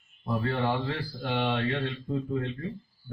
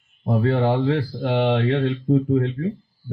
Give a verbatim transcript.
Uh, we are always uh, here help to, to help you.